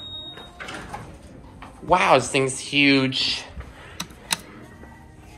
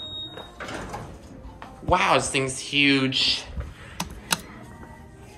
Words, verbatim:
Wow, this thing's huge.